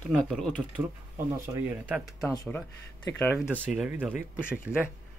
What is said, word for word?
tırnakları oturtturup ondan sonra yerine taktıktan sonra tekrar vidasıyla vidalayıp bu şekilde